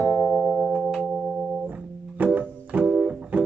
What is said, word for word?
(no speech)